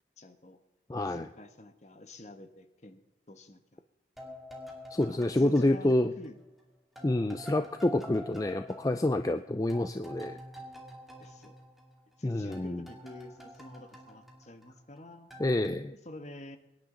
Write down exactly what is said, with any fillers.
ちゃうと、はい、返さなきゃ、調べて検討しなきゃ。そうですね、仕事で言うと、うん、スラックとか来るとね、やっぱ返さなきゃって思いますよね。ですよ。いつか調べて結局、そのスマホとか触っちゃいますから、ええそれで